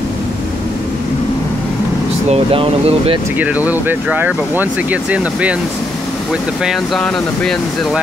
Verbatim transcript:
Slow it down a little bit to get it a little bit drier, but once it gets in the bins with the fans on and the bins, it'll